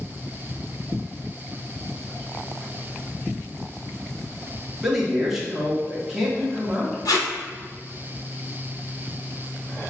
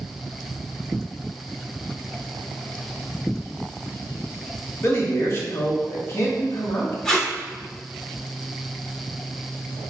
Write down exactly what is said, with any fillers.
Billy dear, she called, can't you come out?